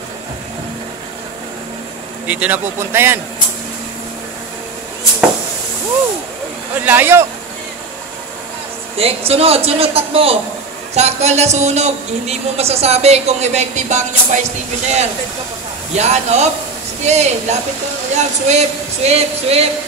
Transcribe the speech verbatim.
Dito na pupunta yan. Woo! Oh, layo! Dek, sunod, sunod, takbo. Sa aktual na sunog, hindi mo masasabi kung effective ang inyong fire extinguisher. Yan, op. Sige, lapit ko. Yan, sweep, sweep, sweep.